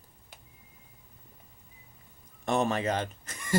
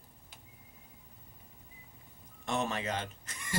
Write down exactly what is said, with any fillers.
Oh my god.